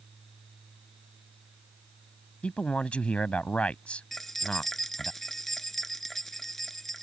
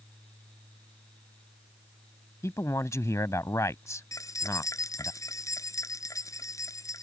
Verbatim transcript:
People wanted to hear about rights, not about